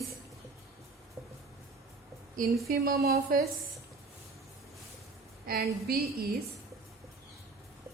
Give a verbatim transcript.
infimum of S and B is